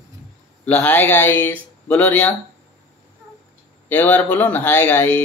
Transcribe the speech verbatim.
लो hi guys बोलो रिया, एक बार बोलो ना हाय गाइस।